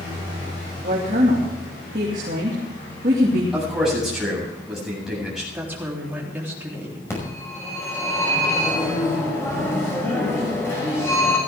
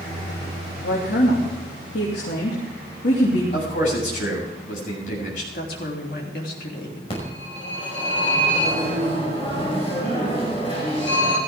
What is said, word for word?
Why, Colonel, he exclaimed, we can beat— Of course it's true, was the indignant— That's where we went yesterday.